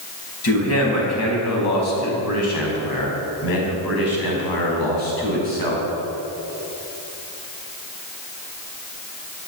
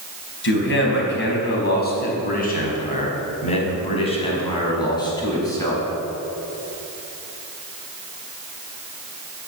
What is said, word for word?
To him, by Canada lost to the British Empire meant the British Empire lost to itself.